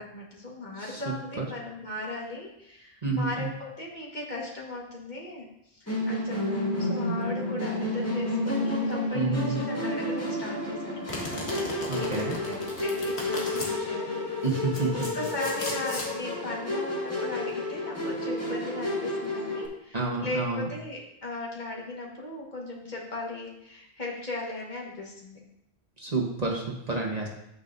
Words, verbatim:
అనమాట. సో, మారుతోంది సూపర్. మనం మారాలి. హుహుహు. మారకపోతే మీకే కష్టమవుతుంది అని చెప్పాను. సో, ఆవిడ కూడా అర్థం చేసుకొని ఇంక అప్పటి హుహు. నుంచి నన్నడగడం స్టార్ట్ చేశారనమాట. ఓకే. ఏంటి చూసి ఒక్కసారి అది పనిలో ఉన్నప్పుడు అడిగితే నాకు కొంచెం ఇబ్బందిగా అనిపిస్తుంది కానీ, అవును. అవును. లేకపోతే ఆహ్, అట్లా అడిగినప్పుడు కొంచెం చెప్పాలి, హెల్ప్ చేయాలి అని అనిపిస్తుంది. సూపర్. సూపర్ అండి. అస్